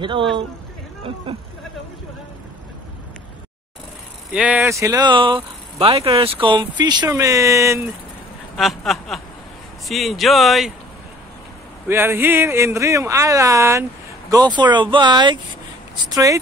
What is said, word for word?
Hello. Yes, hello. Bikers come fishermen. See, enjoy. We are here in Ream Island. Go for a bike straight